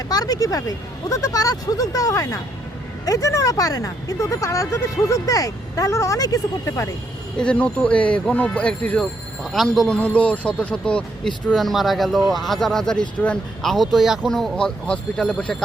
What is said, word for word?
পারবে কিভাবে? ওদের তো পারার সুযোগ দেওয়া হয় না, এই জন্য ওরা পারে না। কিন্তু ওদের পারার যদি সুযোগ দেয় তাহলে ওরা অনেক কিছু করতে পারে। এই যে নতুন গণ একটি আন্দোলন হলো, শত শত স্টুডেন্ট মারা গেল, হাজার হাজার স্টুডেন্ট আহত, এখনো হসপিটালে বসে